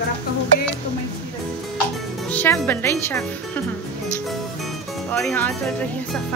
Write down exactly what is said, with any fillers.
अगर आप कहोगे तो मैं इसकी शेफ बन रही शेफ। और यहाँ चल रही है सफाई।